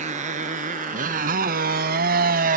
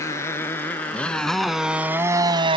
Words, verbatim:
(no speech)